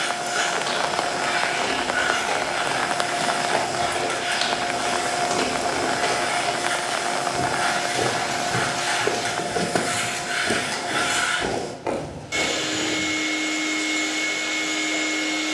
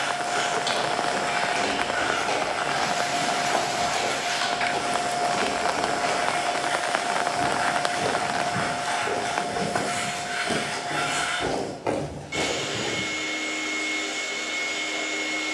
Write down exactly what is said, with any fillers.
(no speech)